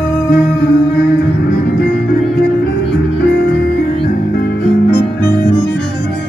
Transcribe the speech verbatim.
(no speech)